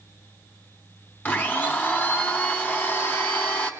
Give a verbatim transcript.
(no speech)